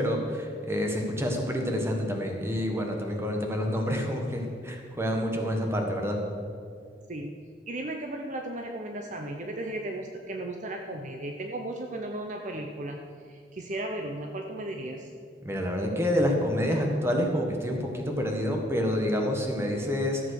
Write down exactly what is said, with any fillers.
pero eh, se escucha súper interesante también. Y bueno, también con el tema de los nombres, como que juegan mucho con esa parte, ¿verdad? Sí. Y dime qué película tú me recomiendas a mí. Yo que te dije que, te gusta, que me gusta la comedia y tengo mucho que no veo una película. Quisiera ver una. ¿Cuál tú me dirías? Mira, la verdad es que de las comedias actuales como que estoy un poquito perdido, pero digamos, si me dices